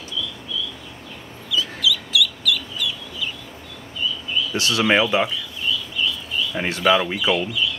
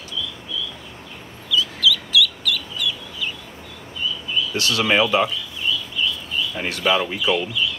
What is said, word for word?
This is a male duck, and he's about a week old.